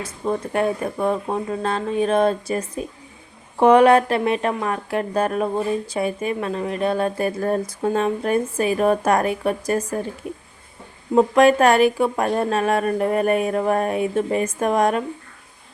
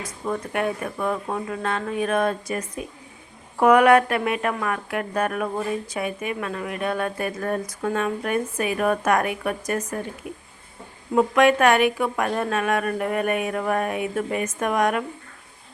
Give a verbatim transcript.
మనస్ఫూర్తిగా అయితే కోరుకుంటున్నాను. ఈరోజు వచ్చేసి కోలార్ టమాటా మార్కెట్ ధరల గురించి అయితే మన వీడియోలో అయితే తెలుసుకుందాం ఫ్రెండ్స్. ఈరోజు తారీఖు వచ్చేసరికి ముప్పై తారీఖు పదో నెల రెండు వేల ఇరవై ఐదు బేస్తవారం.